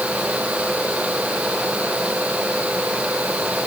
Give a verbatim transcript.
(no speech)